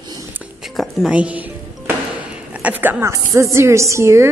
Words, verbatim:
I've got my I've got my scissors here.